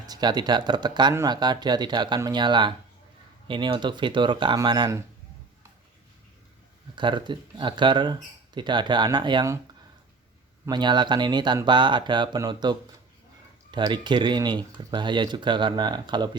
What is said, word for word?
Jika tidak tertekan maka dia tidak akan menyala. Ini untuk fitur keamanan agar agar tidak ada anak yang menyalakan ini tanpa ada penutup dari gear ini. Berbahaya juga karena kalau bisa